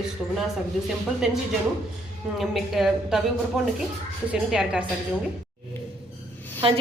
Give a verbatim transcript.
ਇਸ ਤੋਂ ਬਣਾ ਸਕਦੇ ਹੋ। ਸਿੰਪਲ ਤਿੰਨ ਚੀਜ਼ਾਂ ਨੂੰ ਤਵੇ ਉੱਪਰ ਭੁੰਨ ਕੇ ਤੁਸੀਂ ਇਹਨੂੰ ਤਿਆਰ ਕਰ ਸਕਦੇ ਹੋਗੇ।